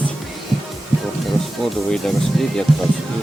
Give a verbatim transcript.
Трохи розходу, вийде розхід, як так.